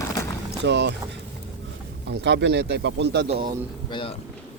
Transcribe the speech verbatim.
So ang cabinet ay papunta doon, kaya